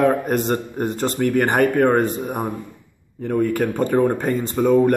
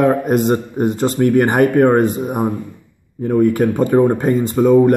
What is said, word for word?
Is it, is it just me being hypey, or is um, you know, you can put your own opinions below.